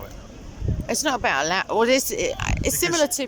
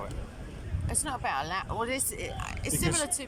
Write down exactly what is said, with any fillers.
It's not about a lap. Well, it's, it's similar to